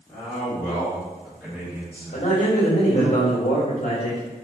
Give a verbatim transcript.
Ah, well, a Canadian citizen. But not younger than me. What about the war? Replied Jake.